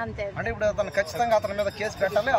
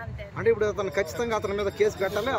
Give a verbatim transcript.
అంటే ఇప్పుడు అతను ఖచ్చితంగా అతని మీద కేసు పెట్టాలి.